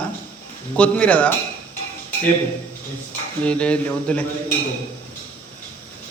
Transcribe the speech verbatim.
కొత్తిమీర లేదు వద్దులే.